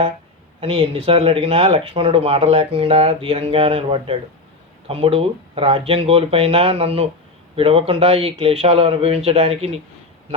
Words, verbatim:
అని ఎన్నిసార్లు అడిగినా లక్ష్మణుడు మాట లేకుండా దీనంగా నిలబడ్డాడు. తమ్ముడు, రాజ్యం కోల్పోయినా నన్ను విడవకుండా ఈ క్లేశాలు అనుభవించడానికి